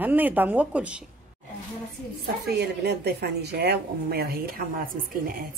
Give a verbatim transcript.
النظام وكل شيء. صافي البنات ضيفاني جاو، امي راهي الحمرات مسكينه